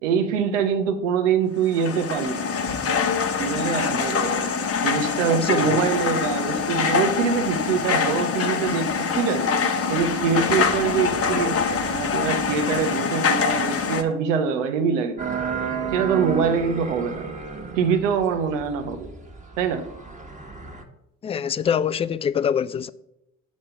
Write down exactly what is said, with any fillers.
এই ফিলটা কিন্তু কোনোদিন তুই যেতে পারবি না। জিনিসটা হচ্ছে মোবাইলে বড় টিভিতে দেখি, ঠিক আছে, বিশাল ব্যাপার, হেভি লাগে, সেটা তোর মোবাইলে কিন্তু হবে না, টিভিতেও আমার মনে হয় না হবে, তাই না? হ্যাঁ, সেটা অবশ্যই তুই ঠিক কথা বলছিস।